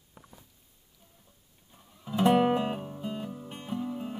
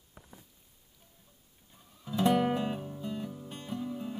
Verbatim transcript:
(no speech)